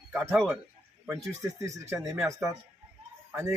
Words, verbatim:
काठावर पंचवीस ते तीस रिक्षा नेहमी असतात. अनेक